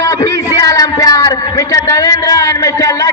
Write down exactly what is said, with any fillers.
Official umpire, Mister Devendra and Mister